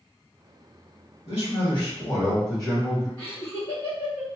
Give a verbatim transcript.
This rather spoiled the general